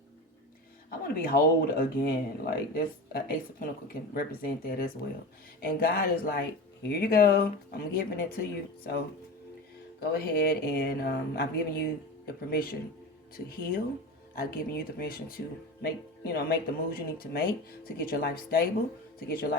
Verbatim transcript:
I want to be whole again. Like, this uh, Ace of Pentacles can represent that as well. And God is like, here you go. I'm giving it to you. So go ahead and um, I've given you the permission to heal. I've given you the permission to make, you know, make the moves you need to make to get your life stable, to get your life